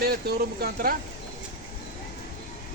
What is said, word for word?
ತೇರು ಮುಖಾಂತರ